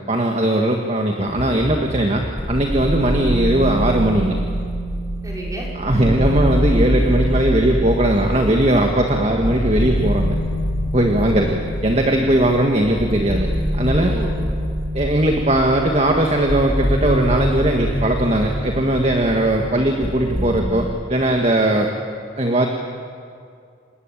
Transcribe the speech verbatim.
பணம் அது ஓரளவுக்கு பண்ணிக்கலாம். ஆனா என்ன பிரச்சனைன்னா, அன்னைக்கு வந்து மணி இரவு ஆறு மணிங்க. சரிங்க. எங்க அம்மா வந்து ஏழு, எட்டு மணிக்கு மேலேயே வெளிய போகக்கூடாதுங்க. ஆனா வெளிய அப்பதான் ஆறு மணிக்கு வெளிய போறாங்க. போய் வாங்குறது. எந்த கடைக்கு போய் வாங்குறோம்னு எங்களுக்கும் தெரியாது. அதனால எ எங்களுக்கு பாட்டுக்கு ஆட்டோ ஸ்டாண்டுக்கு கிட்டத்தட்ட ஒரு நாலு, அஞ்சு பேர் எங்களுக்கு பழக்கம் தாங்க. எப்பவுமே வந்து என்ன பள்ளிக்கு கூட்டிட்டு போறதுக்கோ, இல்லைன்னா இந்த எங்க வா